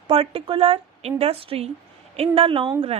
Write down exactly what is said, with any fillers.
particular industry in the long run.